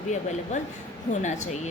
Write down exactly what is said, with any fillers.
भी अवेलेबल होना चाहिए।